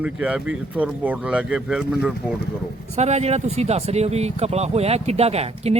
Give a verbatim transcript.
ਕਿਹਾ ਵੀ ਇੱਥੋਂ ਰਿਪੋਰਟ ਲੈ ਕੇ ਫਿਰ ਮੈਨੂੰ ਰਿਪੋਰਟ ਕਰੋ। ਸਰ ਇਹ ਜਿਹੜਾ ਤੁਸੀਂ ਦੱਸ ਰਹੇ ਹੋ ਵੀ ਘਪਲਾ ਹੋਇਆ ਕਿੱਡਾ ਕੁ ਹੈ, ਕਿੰਨੇ